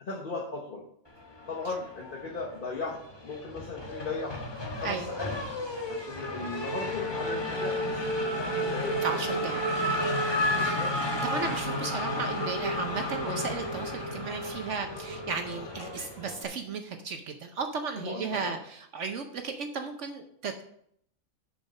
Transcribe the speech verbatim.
هتاخد وقت أطول. طبعًا أنت كده ضيّعت، ممكن مثلًا التاني يضيّع خمس أيوه. ساعات عشان النهارده على عشر دقايق. طب أنا باشوف بصراحة إن عامةً وسائل التواصل الاجتماعي فيها يعني اس باستفيد منها كتير جدًا. آه طبعًا هي طبعًا، ليها طبعًا. عيوب، لكن أنت ممكن تت